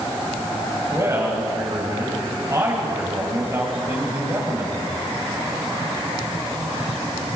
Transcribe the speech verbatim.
Well, I took the problem without seeing the government.